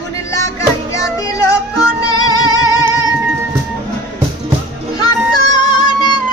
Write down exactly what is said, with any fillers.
লাগাইয়া দিল কোনে